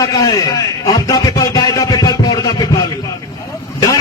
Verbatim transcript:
है of the people, by the people, for the people.